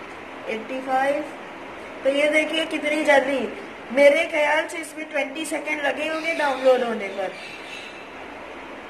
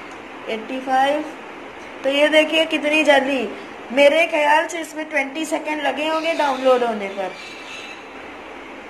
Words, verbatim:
पचासी। तो ये देखिए कितनी जल्दी, मेरे ख्याल से इसमें बीस सेकंड लगे होंगे डाउनलोड होने पर।